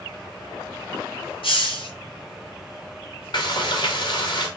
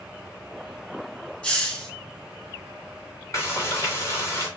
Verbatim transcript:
(no speech)